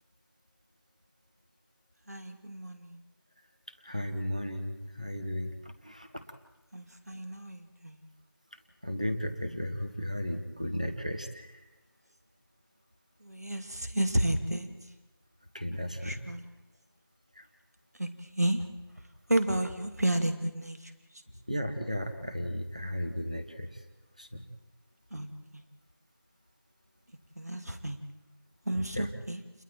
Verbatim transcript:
Hi, good morning. Hi, good morning. How are you doing? I'm fine. How are you doing? I'm doing perfect. I hope you had a good night rest. Oh, yes, yes, I did. Okay, that's fine. Sure. Okay. What about you? Hope you had a good night rest. Yeah, yeah, I, I had a good night rest. So, Okay. Okay, that's fine. Um, it's yeah. okay.